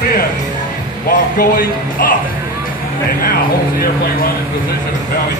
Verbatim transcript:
in while going up. And now holds the airplane run in position and belly.